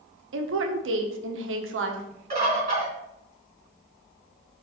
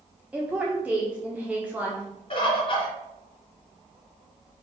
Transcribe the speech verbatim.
Important dates in Haig's life.